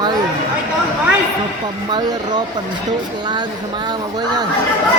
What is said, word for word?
ไปตัวปมมือรอปั่นตุลานสมามาไว้เนี่ย